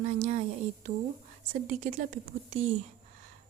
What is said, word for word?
warnanya, yaitu sedikit lebih putih.